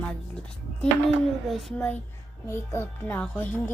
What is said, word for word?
Mag-lips. Tingnan nyo guys, may makeup na ako. Hindi